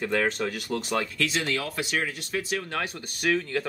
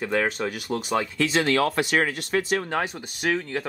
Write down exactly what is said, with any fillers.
there, so it just looks like he's in the office here, and it just fits in nice with the suit, and you got the